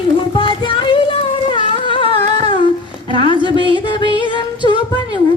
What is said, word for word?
ఉపాధ్యాయులారా రాజు భేద భేదం చూపని